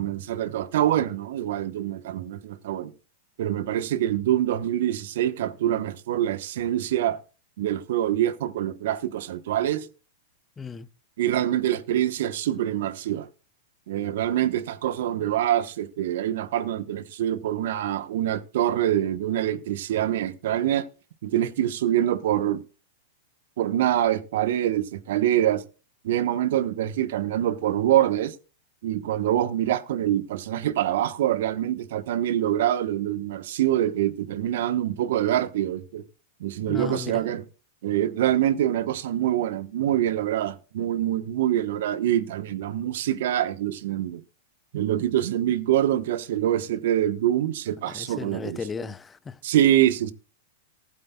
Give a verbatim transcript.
comenzar a todo. Está bueno, ¿no? Igual el Doom Eternal, no es que no está bueno. Pero me parece que el Doom dos mil dieciséis captura mejor la esencia del juego viejo con los gráficos actuales. Mm. Y realmente la experiencia es súper inmersiva. Eh, realmente estas cosas donde vas, este, hay una parte donde tenés que subir por una, una torre de, de una electricidad media extraña y tenés que ir subiendo por, por naves, paredes, escaleras, y hay momentos donde tenés que ir caminando por bordes y cuando vos mirás con el personaje para abajo realmente está tan bien logrado lo, lo inmersivo de que te termina dando un poco de vértigo, ¿viste? Diciendo el loco se va a caer. Eh, realmente una cosa muy buena, muy bien lograda, muy, muy, muy bien lograda. Y también la música es alucinante. El loquito es el Mick Gordon que hace el O S T de Doom, se pasó. Es una bestialidad. Sí, sí.